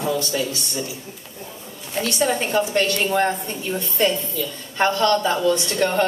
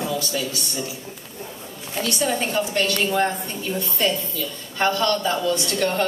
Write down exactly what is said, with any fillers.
home state, Mississippi. And you said, I think, after Beijing, where I think you were fifth, yeah. how hard that was to go home.